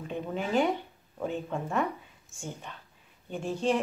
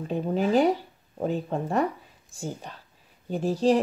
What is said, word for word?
घूंटे बुनेंगे और एक फंदा सीधा। ये देखिए